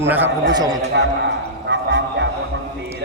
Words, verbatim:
นะครับคุณผู้ชม